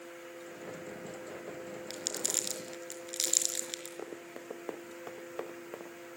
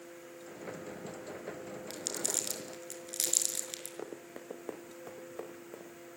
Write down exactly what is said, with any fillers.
(no speech)